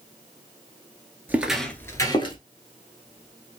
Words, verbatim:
(no speech)